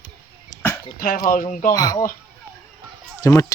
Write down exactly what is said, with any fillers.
কোথায় খাওয়া জমকাও না ও